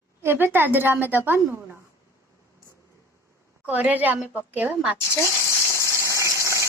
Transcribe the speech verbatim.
ଏବେ ତା ଦେହରେ ଆମେ ଦବା ଲୁଣ। କରେଇରେ ଆମେ ପକେଇବା ମାଛ।